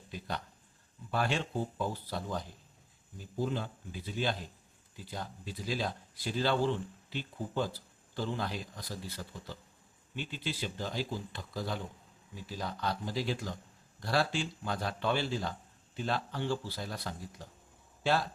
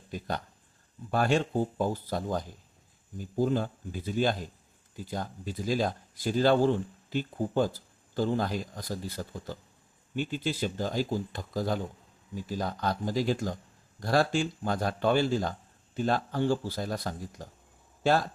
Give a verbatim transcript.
शकते का? बाहेर खूप पाऊस चालू आहे. मी पूर्ण भिजली आहे. तिच्या भिजलेल्या शरीरावरून ती खूपच तरुण आहे असं दिसत होतं. मी तिचे शब्द ऐकून थक्क झालो. मी तिला आतमध्ये घेतलं. घरातील माझा टॉवेल दिला. तिला अंग पुसायला सांगितलं. त्या